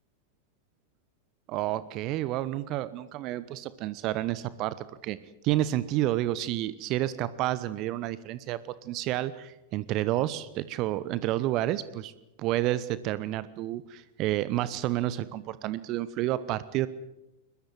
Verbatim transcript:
Ok, wow, nunca, nunca me había puesto a pensar en esa parte porque tiene sentido, digo, si, si eres capaz de medir una diferencia de potencial entre dos, de hecho, entre dos lugares, pues puedes determinar tú eh, más o menos el comportamiento de un fluido a partir